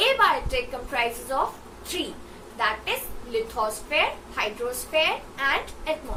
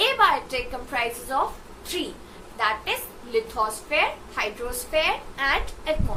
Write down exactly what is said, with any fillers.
Abiotic comprises of three, that is lithosphere, hydrosphere and atmosphere.